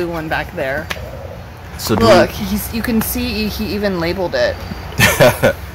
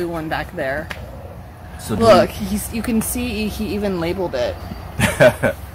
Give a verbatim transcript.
One back there. So look, he's, you can see he even labeled it.